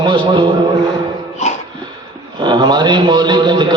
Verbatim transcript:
हमारे मौलिक अधिकार